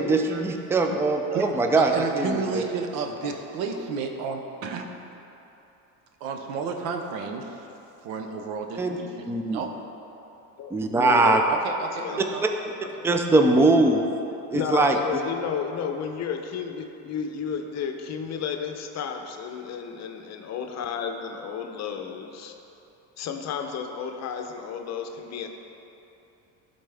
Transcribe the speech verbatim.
distribution of, of oh my gosh, an accumulation of displacement on on smaller time frames for an overall distribution. No. Nah. Okay, okay. Just the move. It's no, like you know, you know when you're accum you you they're accumulating stops and and, and, and old highs and old lows. Sometimes those old highs and old lows can be in